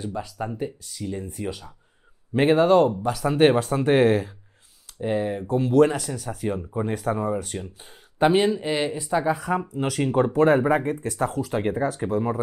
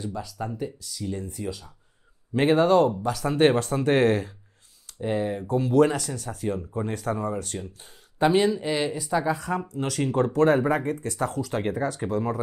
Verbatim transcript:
es bastante silenciosa. Me he quedado bastante, bastante eh, con buena sensación con esta nueva versión. También eh, esta caja nos incorpora el bracket que está justo aquí atrás, que podemos